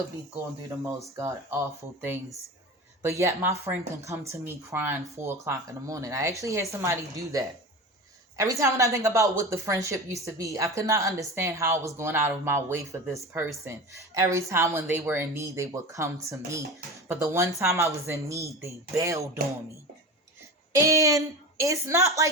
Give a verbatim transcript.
be going through the most god awful things, but yet my friend can come to me crying four o'clock in the morning. I actually had somebody do that. Every time when I think about what the friendship used to be, I could not understand how I was going out of my way for this person. Every time when they were in need, they would come to me. But the one time I was in need, they bailed on me. And it's not like